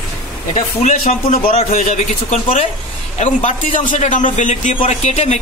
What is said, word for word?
এটা ফুলে সম্পূর্ণ ভরাট হয়ে যাবে কিছুক্ষণ পরে, এবং বাড়তি যে অংশটা আমরা ব্লেড দিয়ে পরে কেটে